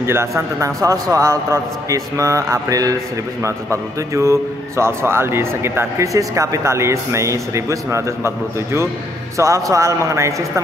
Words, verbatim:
Penjelasan tentang soal-soal Trotskisme April seribu sembilan ratus empat puluh tujuh, soal-soal di sekitar krisis kapitalis Mei seribu sembilan ratus empat puluh tujuh, soal-soal mengenai sistem